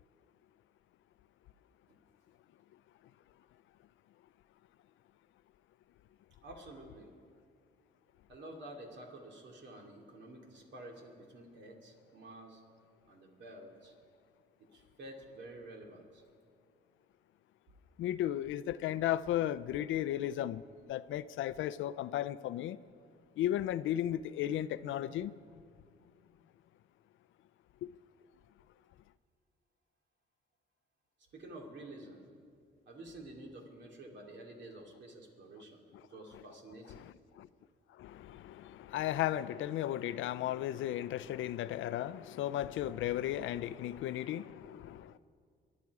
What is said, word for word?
Absolutely. I love that they tackle the social and the economic disparities between Earth, Mars, and the Belt. It felt very relevant. Me too. Is that kind of uh, gritty realism that makes sci-fi so compelling for me, even when dealing with alien technology. Speaking of realism, have you seen the new documentary about the early days of space exploration? It was fascinating. I haven't. Tell me about it. I'm always uh, interested in that era. So much uh, bravery and inequality.